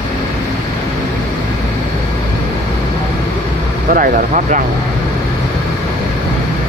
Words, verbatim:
Tới đây là hết răng.